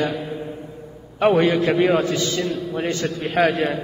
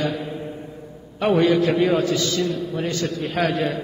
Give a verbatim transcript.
أو هي كبيرة السن وليست بحاجة